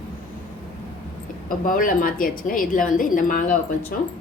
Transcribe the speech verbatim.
இப்போ பவுலில் மாற்றியாச்சுங்க. இதில் வந்து இந்த மாங்காவை கொஞ்சம்